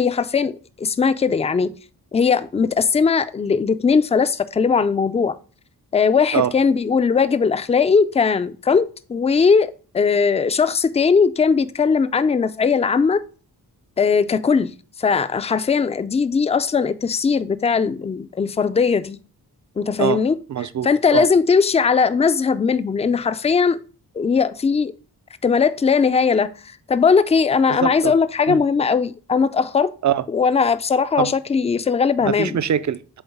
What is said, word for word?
هي حرفيا اسمها كده، يعني هي متقسمة لاتنين فلاسفة اتكلموا عن الموضوع. آه، واحد اه كان بيقول الواجب الأخلاقي كان كانت، وشخص تاني كان بيتكلم عن النفعية العامة آه، ككل. فحرفيا دي دي أصلا التفسير بتاع ال- الفرضية دي، انت اه فاهمني؟ مظبوط فانت اه لازم تمشي على مذهب منهم، لان حرفيا هي في احتمالات لا نهاية لها. طب بقول لك ايه، انا انا بالظبط عايزه اقول اه لك حاجه مم. مهمه قوي، انا اتاخرت اه وانا بصراحه طب شكلي في الغالب ما فيش هنام. مشاكل.